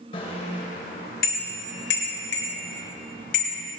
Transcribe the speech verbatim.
(no speech)